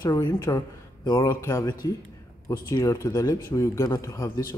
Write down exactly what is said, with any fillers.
After we enter the oral cavity posterior to the lips, we're gonna to have this